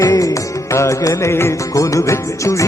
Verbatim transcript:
അകലെ കൊലുവെച്ചുഴി